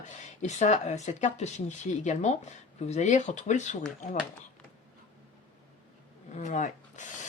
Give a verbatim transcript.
Et ça, euh, cette carte peut signifier également que vous allez retrouver le sourire. On va voir. Ouais.